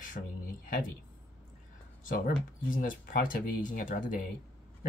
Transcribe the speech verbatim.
extremely heavy. So we're using this productivity, using it throughout the day.